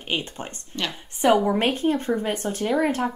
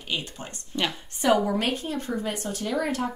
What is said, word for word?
eighth place. Yeah. So we're making improvements. So today we're going to talk